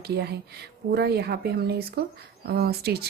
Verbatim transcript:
किया है। पूरा यहाँ पे हमने इसको स्टिच